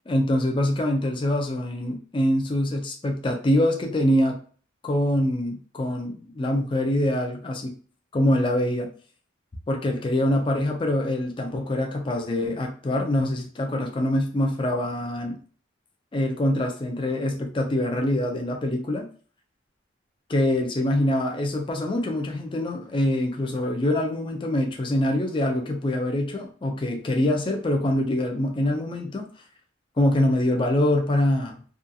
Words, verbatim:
Entonces, básicamente, él se basó en, en sus expectativas que tenía con, con la mujer ideal, así como él la veía, porque él quería una pareja, pero él tampoco era capaz de actuar. No sé si te acuerdas cuando me mostraban el contraste entre expectativa y realidad en la película, que él se imaginaba, eso pasa mucho, mucha gente no, eh, incluso yo en algún momento me he hecho escenarios de algo que pude haber hecho o que quería hacer, pero cuando llegué al mo- en el momento, como que no me dio el valor para,